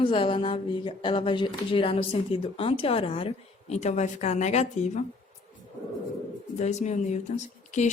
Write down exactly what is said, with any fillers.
ela naviga, ela vai girar no sentido anti-horário, então vai ficar negativa, dois mil newtons, que